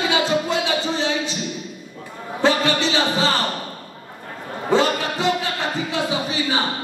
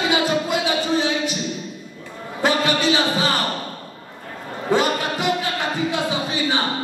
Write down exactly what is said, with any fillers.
kinachokwenda juu ya nchi kwa kabila zao, wakatoka katika safina.